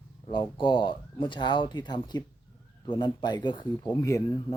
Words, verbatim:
เราก็เมื่อเช้าที่ทำคลิปตัวนั้นไปก็คือผมเห็น